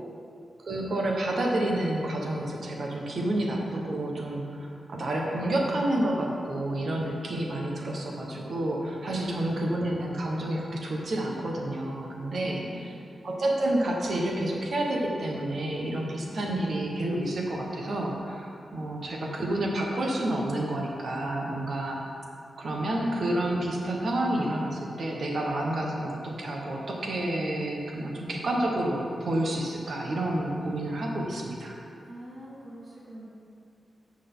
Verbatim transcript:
그거를 받아들이는 과정에서 제가 좀 기분이 나쁘고 좀 아 나를 공격하는 것 같고 이런 느낌이 많이 들었어 가지고 사실 저는 그분에 대한 감정이 그렇게 좋진 않거든요. 근데 어쨌든 같이 일을 계속 해야 되기 때문에 이런 비슷한 일이 계속 있을 것 같아서 뭐 제가 그분을 바꿀 수는 없는 거니까 뭔가 그러면 그런 비슷한 상황이 일어났을 때 내가 마음가짐을 어떻게 하고 어떻게 그냥 좀 객관적으로 보일 수 있을까 이런 고민을 하고 있습니다. 아 그러시군요.